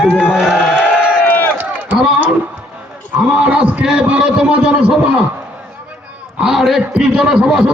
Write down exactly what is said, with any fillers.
কারণ আমার আজকে বারোতম জনসভা আর একটি জনসভা